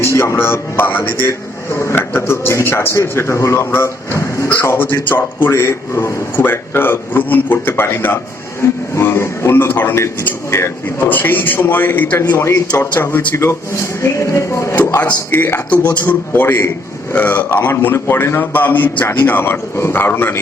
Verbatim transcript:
আমরা বাঙালিদের একটা তো জিনিস আছে, সেটা হলো আমরা সহজে চট করে খুব একটা গ্রহণ করতে পারি না অন্য ধরনের কিছুকে আর কি। তো সেই সময় এটা নিয়ে অনেক চর্চা হয়েছিল। তো আজকে এত বছর পরে আমার মনে পড়ে না, বা আমি জানি না, আমার ধারণা নেই